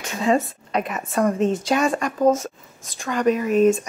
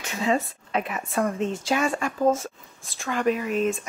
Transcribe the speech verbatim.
To this, I got some of these jazz apples, strawberries,